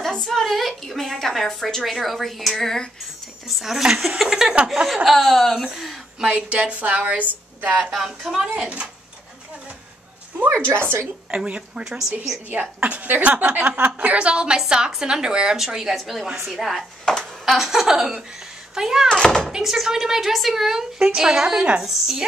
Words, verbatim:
That's about it. I mean, I got my refrigerator over here. Take this out of here. um, my dead flowers that, um, come on in. More dressing. And we have more dressers. Here, yeah. There's my, here's all of my socks and underwear. I'm sure you guys really want to see that. Um, but yeah, thanks for coming to my dressing room. Thanks and, for having us. Yeah.